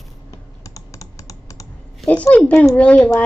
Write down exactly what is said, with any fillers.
It's like been really loud.